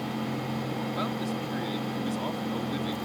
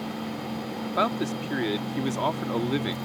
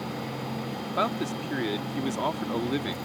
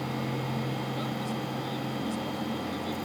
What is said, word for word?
About this period, he was offered a living